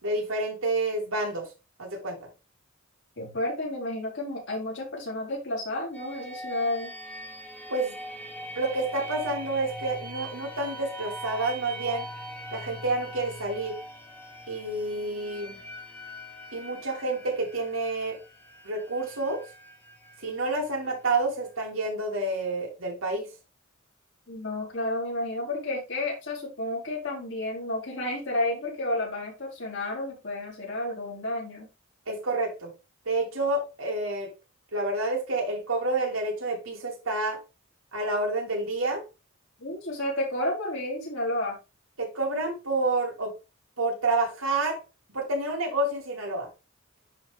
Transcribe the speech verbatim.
de diferentes bandos, haz de cuenta. Qué fuerte, me imagino que mu- hay muchas personas desplazadas, ¿no? De esas ciudades. Pues lo que está pasando es que no, no tan desplazadas, más bien la gente ya no quiere salir y, y mucha gente que tiene recursos, si no las han matado, se están yendo de, del país. No, claro, me imagino porque es que, o sea, supongo que también no querrán estar ahí porque o las van a extorsionar o les pueden hacer algo, un daño. Es correcto. De hecho, eh, la verdad es que el cobro del derecho de piso está a la orden del día. Uy, o sea, te cobran por vivir en Sinaloa. Te cobran por, o- por trabajar, por tener un negocio en Sinaloa.